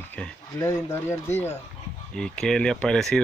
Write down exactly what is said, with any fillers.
Okay. Gledin Doriel Díaz. ¿Y qué le ha parecido